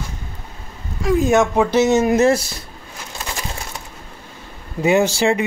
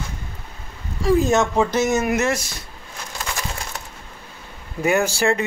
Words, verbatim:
we are putting in this. They have said